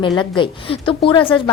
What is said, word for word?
में लग गई तो पूरा सच